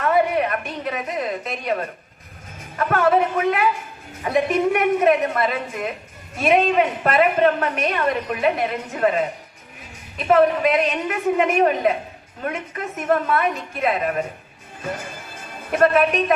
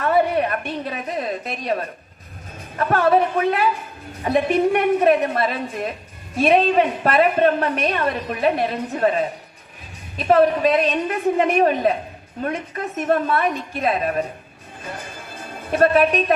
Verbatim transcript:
யாரு அப்படிங்கிறது தெரிய வரும். அப்ப அவருக்குள்ள அந்த திண்ணன்கிறது மறைஞ்சு இறைவன் பரபிரம்மே அவருக்குள்ள நிறைஞ்சு வர்றார். இப்ப அவருக்கு வேற எந்த சிந்தனையும் இல்லை, முழுக்க சிவமா நிக்கிறார் அவர். இப்ப கட்டி